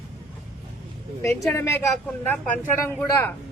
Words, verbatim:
పెంచడమే కాకుండా పంచడం కూడా